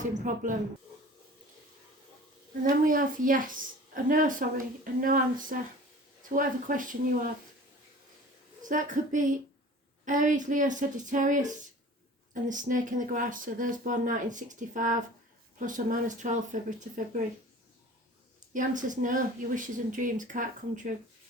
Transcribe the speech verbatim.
problem. And then we have yes, a no, sorry, a no answer to whatever question you have. So that could be Aries, Leo, Sagittarius, and the snake in the grass. So those born nineteen sixty-five, plus or minus twelve February to February. The answer's no, your wishes and dreams can't come true.